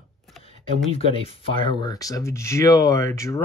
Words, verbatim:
And we've got a fireworks of George